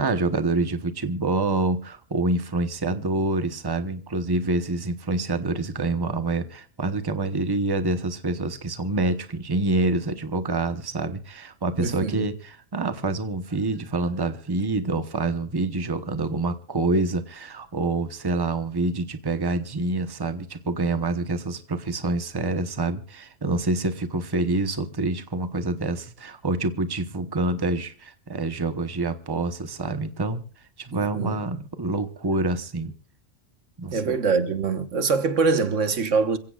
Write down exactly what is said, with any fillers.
Ah, jogadores de futebol ou influenciadores, sabe? Inclusive, esses influenciadores ganham a mai- mais do que a maioria dessas pessoas que são médicos, engenheiros, advogados, sabe? Uma pessoa Perfeito. que ah, faz um vídeo falando da vida, ou faz um vídeo jogando alguma coisa, ou sei lá, um vídeo de pegadinha, sabe? Tipo, ganha mais do que essas profissões sérias, sabe? Eu não sei se eu fico feliz ou triste com uma coisa dessas, ou tipo, divulgando as é, jogos de aposta, sabe? Então, tipo, é Uhum. uma loucura assim. Não É sei. verdade, mano. Só que, por exemplo, nesses jogos